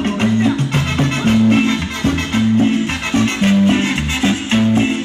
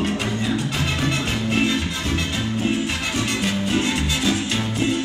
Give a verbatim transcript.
(no speech)